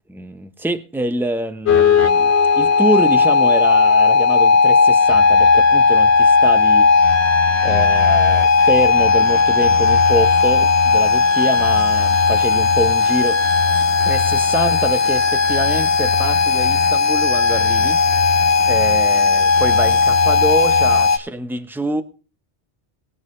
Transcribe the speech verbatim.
Mhmm, sì, e il mhmm, il tour diciamo era era chiamato trecentosessanta perché appunto non ti stavi, ehm, fermo per molto tempo in un posto della Turchia, ma facevi un po' un giro trecentosessanta perché effettivamente parti da Istanbul quando arrivi, eh, poi vai in Cappadocia, scendi giù.